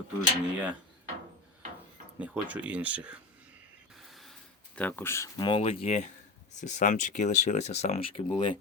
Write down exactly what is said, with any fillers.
потужні, я не хочу інших. Також молоді, самчики лишилися, самочки були